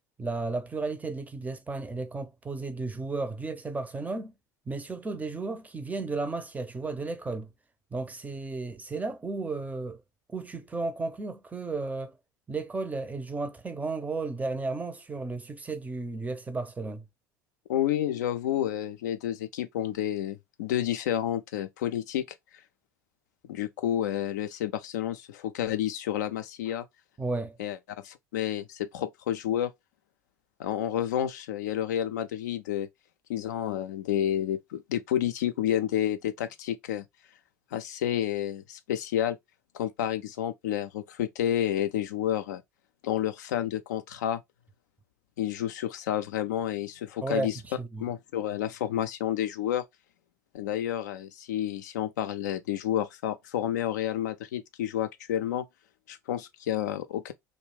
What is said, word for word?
La, la pluralité de l'équipe d'Espagne, elle est composée de joueurs du F C Barcelone, mais surtout des joueurs qui viennent de la Masia, tu vois, de l'école. Donc c'est, c'est là où, euh, où tu peux en conclure que euh, l'école, elle joue un très grand rôle dernièrement sur le succès du, du F C Barcelone. Oui, j'avoue, euh, les deux équipes ont des deux différentes euh, politiques. Du coup, euh, le F C Barcelone se focalise sur la Masia Ouais, et à former ses propres joueurs. En, en revanche, il y a le Real Madrid euh, qui ont euh, des, des, des politiques ou bien des, des tactiques euh, assez euh, spéciales, comme par exemple euh, recruter euh, des joueurs euh, dans leur fin de contrat. Ils jouent sur ça vraiment et ils se ouais, focalisent pas effectivement. vraiment sur euh, la formation des joueurs. D'ailleurs, euh, si, si on parle des joueurs for- formés au Real Madrid qui jouent actuellement, je pense qu'il y a aucun,